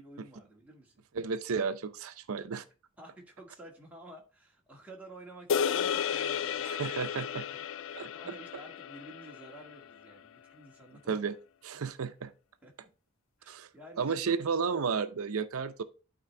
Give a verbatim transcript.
oyun vardı, bilir misin? Evet ya, çok saçmaydı. Abi çok saçma ama o kadar oynamak istedim. Ama işte artık birbirimize zarar veririz yani. Bütün insanlar. Tabii. Yani Ama şey falan vardı, yakar top.